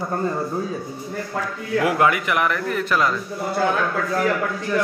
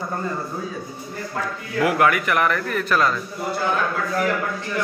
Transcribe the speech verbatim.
वो गाड़ी चला रहे थे, ये चला रहे